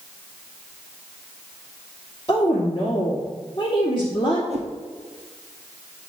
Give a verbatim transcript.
Oh no, my name is Blood.